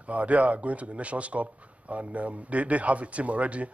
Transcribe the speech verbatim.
Uh, they are going to the Nations Cup, and um, they, they have a team already.